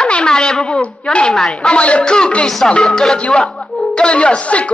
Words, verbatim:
နိုင်ပါတယ်ဘဘပြောနိုင်ပါတယ်အမရခုကိစ္စကကလပြောကကလပြောစစ်